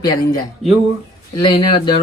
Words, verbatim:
પહેરીને જાય એવું એટલે એને